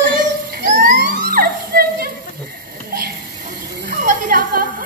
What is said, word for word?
Mama tidak apa-apa.